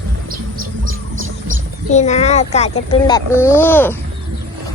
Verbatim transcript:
นี่นะอากาศจะเป็นแบบนี้